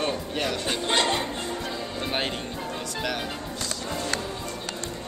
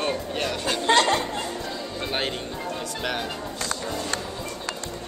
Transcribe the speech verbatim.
Oh, yeah, the lighting is bad. So.